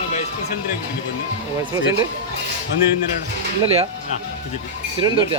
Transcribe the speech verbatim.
Vice പ്രസിഡന്റിനെ കിട്ടിയിട്ടുണ്ട്. Vice president വന്നിരുന്നല്ലോ. ഇന്നലെയാ? തിരുവനന്തപുരത്ത്